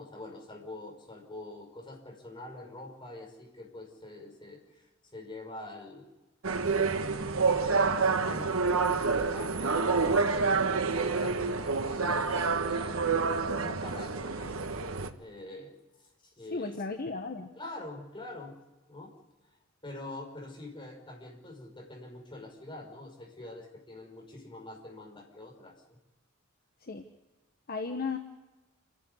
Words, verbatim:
O sea, bueno, salvo, salvo cosas personales, ropa y así, que pues se, se, se lleva al... or southbound into the United States. No more westbound in Italy or southbound into the United States. Eh, eh, sí, vuestra vida, vaya. Claro, claro, ¿no? Pero, pero sí, eh, también pues depende mucho de la ciudad, ¿no? O sea, hay ciudades que tienen muchísima más demanda que otras, ¿no? Sí, hay una